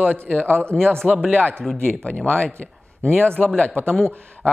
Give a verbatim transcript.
не озлоблять людей, понимаете? Не озлоблять, потому